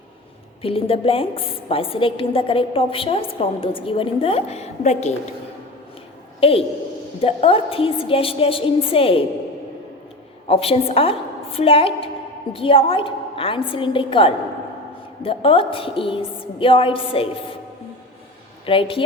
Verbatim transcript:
Fill in the blanks by selecting the correct options from those given in the bracket. A. The earth is dash dash in shape. Options are flat, geoid and cylindrical. The earth is geoid shape. Right here.